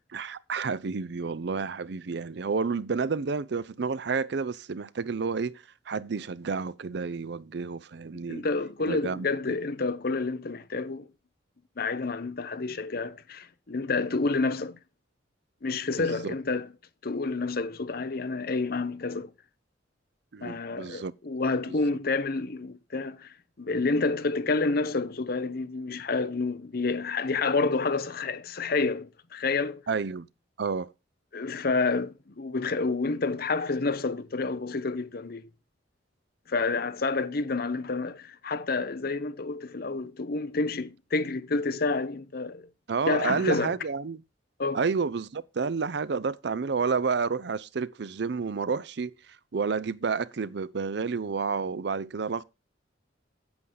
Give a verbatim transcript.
ح حبيبي والله يا حبيبي، يعني هو ال البني آدم دايمًا بتبقى في دماغه الحاجة كده، بس محتاج اللي هو إيه، حد يشجّعه كده، يوجّهه فاهمني، أنت كل يراجعه. بجد أنت كل اللي أنت محتاجه بعيدًا عن إن أنت حد يشجّعك، إن أنت تقول لنَفْسك، مش في سرّك، بالضبط. أنت ت تقول لنَفْسك بصوت عالي أنا قايم أعمل كذا. إمم، آآ بالضبط، وهتقوم بالضبط. تعمل وبتاع، اللي أنت ت تكلّم نَفْسك بصوت عالي دي دي مش حاجة جنون، دي ح دي ح برضه حاجة صح صحّية، تخيّل؟ أيوه، آه. ف وبتخ وأنت بتحفّز نَفْسك بالطريقة البسيطة جدًا دي، فهتساعدك جدًا على اللي أنت م حتى زي ما أنت قُلت في الأول تقوم تمشي تجري التِلت ساعة دي أنت دي آه، أقل حاجة هتحفّزك. يا عم. آه. أيوه بالضبط، أقل حاجة قدرت أعملها، ولا بقى أروح أشترك في الgym وما أروحش، ولا أجيب بقى أكل ب بغالي وأع وبعد كده ألخ